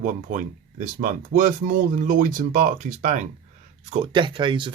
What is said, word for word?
one point this month, worth more than Lloyds and Barclays Bank. We've got decades of